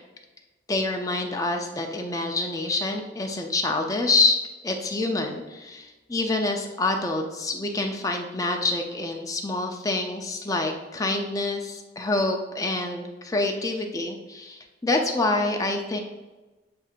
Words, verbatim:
They remind us that imagination isn't childish, it's human. Even as adults, we can find magic in small things like kindness, hope, and creativity. That's why I think